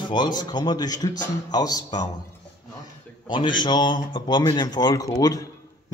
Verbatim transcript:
Falls kann man die Stützen ausbauen. Habe ich schon ein paar mit dem Fall gehabt.